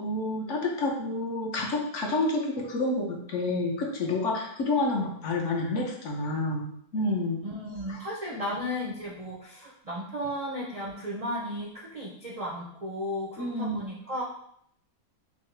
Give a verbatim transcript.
어 따뜻하고 가족 가정적이고 그런 것 같아. 그치? 너가 그동안은 막 말 많이 안 해 줬잖아. 음. 음 사실 나는 인제 뭐 남편에 대한 불만이 크게 있지도 않고 그렇다 음. 보니까